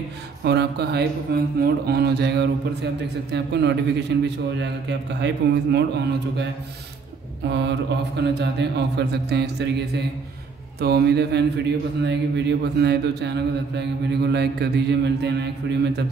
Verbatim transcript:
और आपका high performance mode on हो जाएगा। और ऊपर से आप देख सकते हैं आपको नोटिफिकेशन भी शो हो जाएगा कि आपका हाई परफॉर्मेंस मोड ऑन हो चुका है। और ऑफ़ करना चाहते हैं ऑफ़ कर सकते हैं इस तरीके से। तो उम्मीद है फ्रेंड्स वीडियो पसंद आएगी। वीडियो पसंद आए तो चैनल को सब्सक्राइब कर वीडियो को लाइक कर दीजिए। मिलते हैं नेक्स्ट वीडियो में, तब